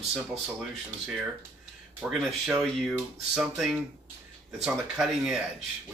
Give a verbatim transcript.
Simple solutions here. We're going to show you something that's on the cutting edge.